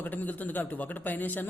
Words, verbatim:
ఒకటి మిగులుతుంది కాబట్టి ఒకటి పైన వేసాను.